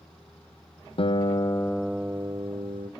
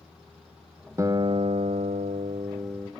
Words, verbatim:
(no speech)